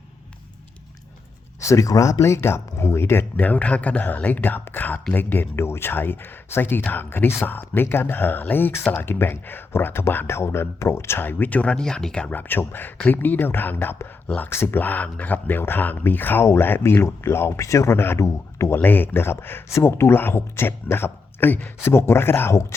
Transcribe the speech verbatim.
สวัสดีครับเลขดับหวยเด็ดแนวทางการหาเลขดับขาดเลขเด่นโดยใช้สถิติทางคณิตศาสตร์ในการหาเลขสลากกินแบ่งรัฐบาลเท่านั้นโปรดใช้วิจารณญาณในการรับชมคลิปนี้แนวทางดับหลักสิบล่างนะครับแนวทางมีเข้าและมีหลุดลองพิจารณาดูตัวเลขนะครับสิบหกตุลาหกเจ็ดนะครับเอ้ยสิบหกกรกฎาคมหก